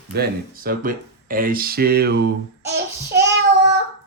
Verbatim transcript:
bẹ́ẹ̀ ni sọ pé ẹ ṣé o. ẹ ṣé o.